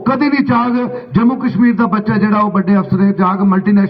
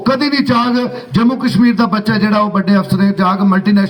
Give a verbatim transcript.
कदी नहीं चाहग जम्मू कश्मीर का बच्चा जिहड़ा वो बड़े अफसर जाग मल्टीनेशनल